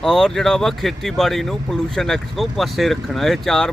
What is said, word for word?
और जिहड़ा वा खेतीबाड़ी नूं पोल्यूशन एक्ट तो पासे रखना। ये चार